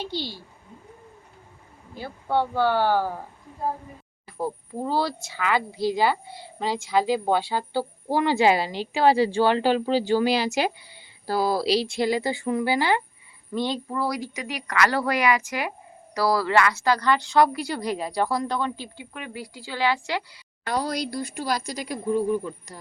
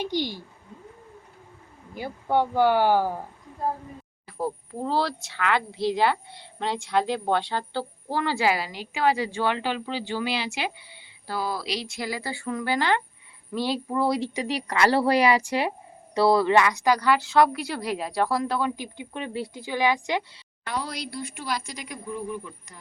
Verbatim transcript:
কি এ বাবা, দেখো পুরো ছাদ ভেজা, মানে ছাদে বসার তো কোনো জায়গা নেই, দেখতে পাচ্ছ জল টল পুরো জমে আছে। তো এই ছেলে তো শুনবে না, মেঘ পুরো ওই দিকটা দিয়ে কালো হয়ে আছে, তো রাস্তাঘাট সব কিছু ভেজা, যখন তখন টিপ টিপ করে বৃষ্টি চলে আসছে, তাও এই দুষ্টু বাচ্চাটাকে ঘুরু ঘুরু করতে হয়।